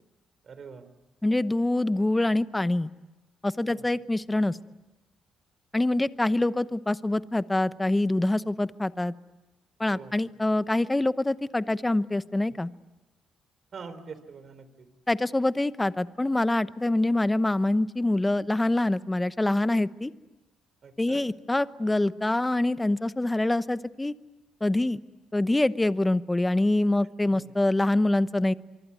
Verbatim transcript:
अरे वाह! म्हणजे दूध, गूळ आणि पाणी असं त्याचं एक मिश्रण असतं. आणि म्हणजे काही लोकं तुपासोबत खातात, काही दुधासोबत खातात. पण आ वाह! आणि अ, काही-काही लोकं तर ती कटाची आमटी असते नाही का? हां, आमटी असते बघा नक्कीच. त्याच्यासोबतही खातात. पण मला आठवतंय म्हणजे माझ्या मामांची मुलं लहान-लहानच माझ्यापेक्षा लहान आहेत ती. ते अच्छा. इतका गलका आणि त्यांचं असं झालेलं असायचं, की कधी, कधी येतेय पुरणपोळी आणि मग ते मस्त लहान मुलांचं नाही